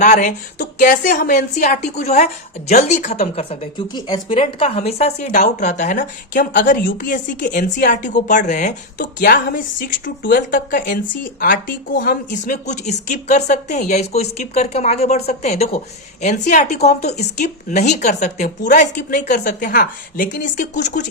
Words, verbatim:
बना रहे हैं, तो कैसे हम एनसीईआरटी को जो है जल्दी खत्म कर सकते हैं। क्योंकि एस्पिरेंट का हमेशा से डाउट रहता है ना कि हम अगर यूपीएससी के एनसीईआरटी को पढ़ रहे हैं तो क्या हमें सिक्स टू ट्वेल्व तक का एनसीईआरटी को हम इसमें कुछ स्किप कर सकते हैं या इसको स्किप करके हम आगे बढ़ सकते हैं। देखो एनसीईआरटी को हम तो स्किप नहीं कर सकते हैं, पूरा स्किप नहीं कर सकते, हाँ, लेकिन इसके कुछ कुछ